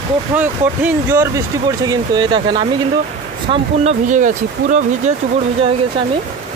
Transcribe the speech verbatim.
কঠিন জোর বৃষ্টি পড়ছে, কিন্তু এই দেখেন আমি কিন্তু সম্পূর্ণ ভিজে গেছি, পুরো ভিজে চুবুর ভিজে হয়ে গেছে আমি।